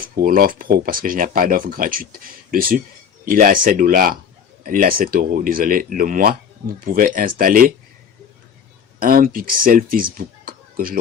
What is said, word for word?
pour l'offre pro parce que je n'ai pas d'offre gratuite dessus. Il est à sept dollars. Il est à sept euros, désolé, le mois. Vous pouvez installer un pixel Facebook. Que je le